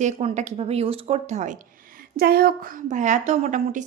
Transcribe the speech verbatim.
দিয়ে কোনটা কীভাবে ইউজ করতে হয়। যাই হোক, ভাইয়া তো মোটামুটি